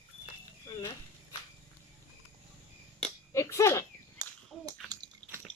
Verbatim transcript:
Excellent.